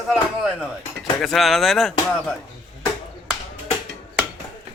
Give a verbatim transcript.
টাকা ছাড়া আনা যায় না ভাই, টাকা ছাড়া আনা যায় না। না ভাই।